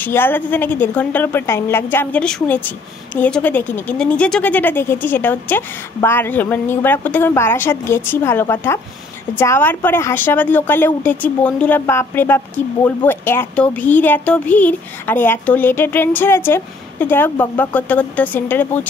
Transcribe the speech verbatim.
শিয়ালদাতে তো নাকি দেড় ঘন্টার উপর টাইম লাগছে, আমি যেটা শুনেছি, নিজের চোখে দেখিনি, কিন্তু নিজের চোখে যেটা দেখেছি সেটা হচ্ছে বার মানে নিউ ব্যারাকপুর থেকে আমি বারাসাত গেছি, ভালো কথা। যাওয়ার পরে হাসনাবাদ লোকালে উঠেছি, বন্ধুরা বাপরে বাপ কি বলবো, এত ভিড় এত ভিড়, আর এত লেটে ট্রেন ছেড়েছে। তো যাই হোক বক বক করতে করতে সেন্টারে পৌঁছে